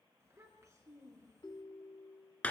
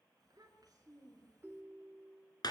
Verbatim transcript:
Puppy.